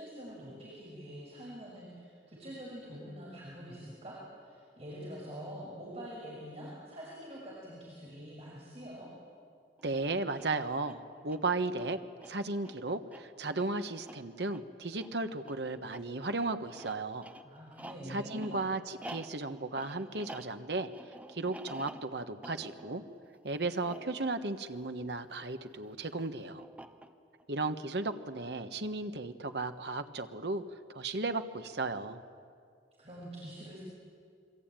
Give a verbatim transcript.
효율성을 높이기 위해 사용하는 구체적인 도구나 방법이 있을까? 예를 들어서 모바일 앱이나 사진 기록 같은 기술이 많이 쓰여. 네, 맞아요. 모바일 앱, 사진 기록, 자동화 시스템 등 디지털 도구를 많이 활용하고 있어요. 아, 그래. 사진과 지피에스 정보가 함께 저장돼 기록 정확도가 높아지고 앱에서 표준화된 질문이나 가이드도 제공돼요. 이런 기술 덕분에 시민 데이터가 과학적으로 더 신뢰받고 있어요. 그런 기술을